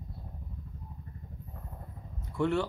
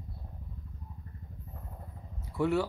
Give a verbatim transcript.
khối lượng